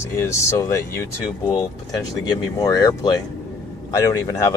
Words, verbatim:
is so that YouTube will potentially give me more airplay. I don't even have a